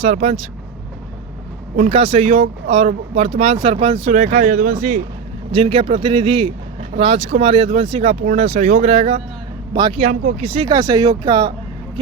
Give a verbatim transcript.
सरपंच, उनका सहयोग और वर्तमान सरपंच सुरेखा यदुवंशी जिनके प्रतिनिधि राजकुमार यदुवंशी का पूर्ण सहयोग रहेगा। बाकी हमको किसी का सहयोग का